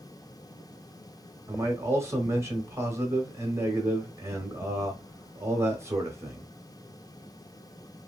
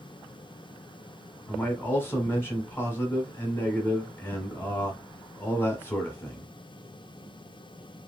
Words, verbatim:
I might also mention positive and negative and uh, all that sort of thing.